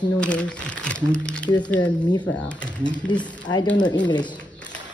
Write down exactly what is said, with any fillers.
noodles， 嗯，这个是米粉啊。嗯 This I don't know English.